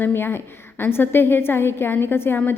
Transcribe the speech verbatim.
मी आहे आणि सत्य हेच आहे की अनेकच यामध्ये